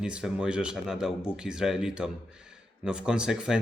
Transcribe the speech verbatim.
Mojżesza nadał Bóg Izraelitom. No w konsekwencji